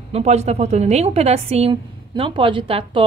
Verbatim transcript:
Não pode estar faltando nenhum pedacinho, não pode estar torto.